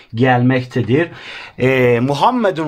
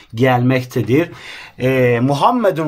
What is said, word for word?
gelmektedir. Ee, Muhammedun